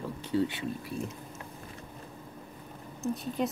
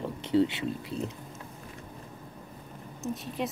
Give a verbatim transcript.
So cute, sweet pea. And she just